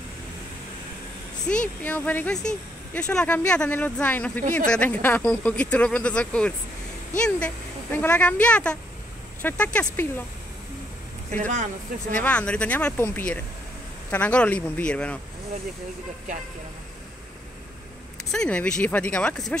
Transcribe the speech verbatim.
Sì, dobbiamo fare così. Io ce l'ho cambiata nello zaino, si pensa che tenga un pochino pronto soccorso. Niente, tengo la cambiata, c'ho il tacchi a spillo. Se ne vanno, se ne vanno, ritorniamo al pompiere. Stanno ancora lì i pompieri però. Non lo dico che chiacchierano. Senti come invece di fatica, guarda che si faceva